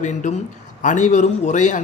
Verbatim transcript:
வேண்டும். அனைவரும் ஒரே